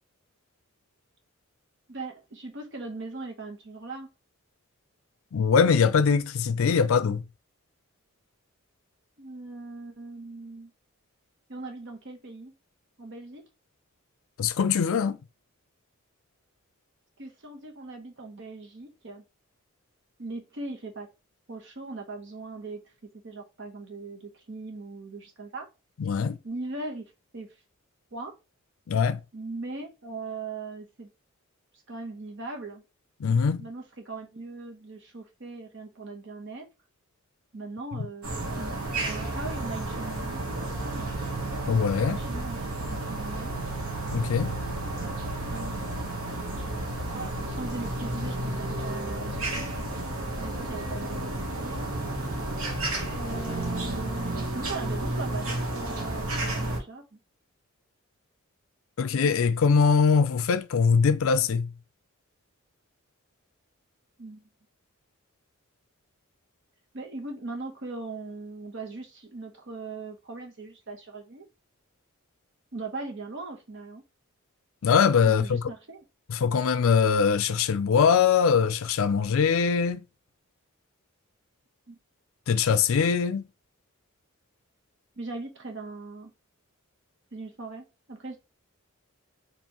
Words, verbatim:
Ben, je suppose que notre maison, elle est quand même toujours là. Ouais, mais il n'y a pas d'électricité, il n'y a pas d'eau. Euh, Et on habite dans quel pays? En Belgique? C'est comme tu veux, hein. Parce que si on dit qu'on habite en Belgique, l'été, il fait pas trop chaud, on n'a pas besoin d'électricité, genre par exemple de, de clim ou de choses comme ça. Ouais, L'hiver, il fait froid, ouais. mais euh, c'est c'est quand même vivable. Mhm. Maintenant, ce serait quand même mieux de chauffer rien que pour notre bien-être. Maintenant, euh, on a, ah oui, on a une cheminée. Ouais, Chez nous, on a une cheminée. ok. Et je, enfin, si on faisait les cuisiner, je pense que ça déjà la chauffe. À l'époque, il n'y avait pas d'électricité. Euh, sinon, à la maison, ça va, c'est pas, c'est pas dommageable. Ok, et comment vous faites pour vous déplacer? Mm. Mais écoute, maintenant qu'on doit juste, notre euh, problème, c'est juste la survie, on doit pas aller bien loin au final, hein. Ah ouais, On bah, doit faut, juste quand marcher. faut quand même euh, chercher le bois, euh, chercher à manger, peut-être chasser. Mais j'habite près d'un, près d'une forêt. Après,